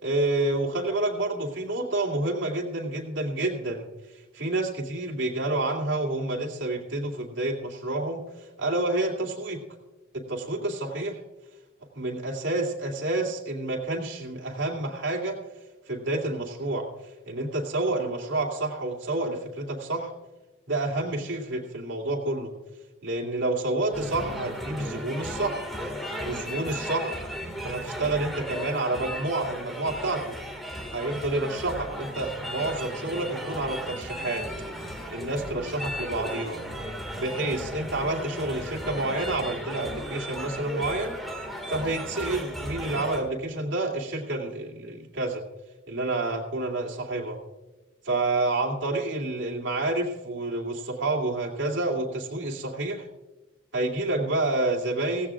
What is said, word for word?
آه، وخلي بالك برضو في نقطة مهمة جدا جدا جدا، في ناس كتير بيجهلوا عنها وهم لسه بيبتدوا في بداية مشروعهم، ألا وهي التسويق. التسويق الصحيح من أساس أساس إن ما كانش أهم حاجة في بداية المشروع. إن أنت تسوق لمشروعك صح وتسوق لفكرتك صح، ده أهم شيء في في الموضوع كله. لأن لو سوقت صح هتجيب الزبون الصح، والزبون الصح هتشتغل أنت كمان على مجموعة المجموعة بتاعتك، هيفضل يرشحك. أنت معظم شغلك هيكون على الترشيحات، الناس ترشحك لبعضيها، بحيث أنت عملت شغل لشركة معينة، عملت لها أبلكيشن مثلا معين، فهيتسأل مين اللي عمل الابلكيشن ده، الشركة ال- ال- الكذا اللي انا هكون انا صاحبها. فعن طريق ال- المعارف وال- والصحاب وهكذا والتسويق الصحيح، هيجي لك بقى زباين